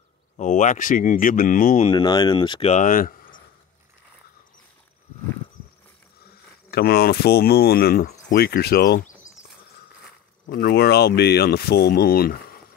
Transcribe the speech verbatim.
a waxing gibbon moon tonight in the sky. Coming on a full moon in a week or so. Wonder where I'll be on the full moon.